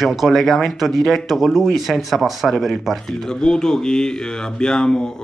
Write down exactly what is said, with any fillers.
un collegamento diretto con lui senza passare per il partito. Sì, da voto che eh, abbiamo